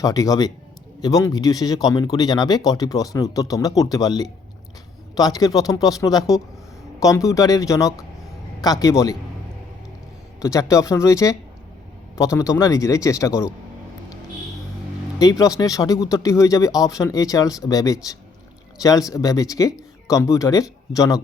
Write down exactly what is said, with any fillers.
সঠিক হবে এবং ভিডিও শেষে কমেন্ট করে জানাবে কটি প্রশ্নের উত্তর তোমরা করতে পারলে। তো আজকের প্রথম প্রশ্ন দেখো, কম্পিউটারের জনক কাকে বলে? তো চারটে অপশন রয়েছে, প্রথমে তোমরা নিজেরাই চেষ্টা করো। এই প্রশ্নের সঠিক উত্তরটি হয়ে যাবে option A, Charles Babbage. Charles ব্যাবেজকে কম্পিউটারের জনক